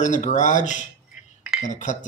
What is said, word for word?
in the garage. I'm going to cut